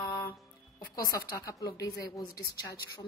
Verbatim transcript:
Uh, of course, after a couple of days, I was discharged from